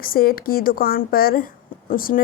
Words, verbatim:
सेठ की दुकान पर उसने